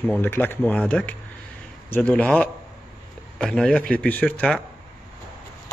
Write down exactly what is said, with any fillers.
الكلاكمون هذاك زادوا لها هنايا في ليبيسور تاع